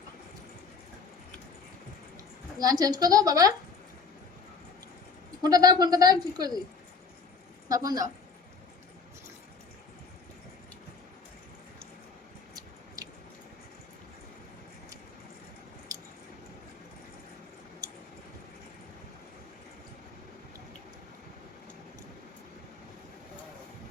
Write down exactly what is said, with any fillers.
গান চেঞ্জ করে দাও বাবা, ফোনটা দাও, ফোনটা দাও, ঠিক করে দিই, ফোন দাও।